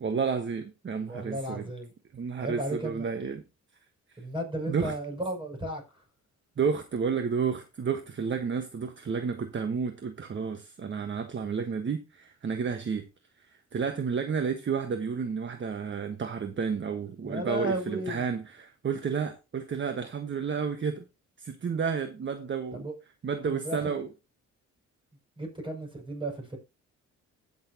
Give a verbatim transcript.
والله العظيم يا نهار والله اسود. العظيم. يا نهار عيب اسود عليك يا ابني. منيل. المادة اللي انت دخت البابا بتاعك. دخت بقول لك دخت دخت في اللجنه يا اسطى، دخت في اللجنه كنت هموت، قلت خلاص انا انا هطلع من اللجنه دي، انا كده هشيل. طلعت من اللجنه لقيت في واحده بيقولوا ان واحده انتحرت باين او يا قلبها وقف في لهوي. الامتحان. قلت لا قلت لا ده الحمد لله قوي كده. ستين داهيه ماده و... طب ماده طب والسنه جبت كام من ستين بقى في الفت؟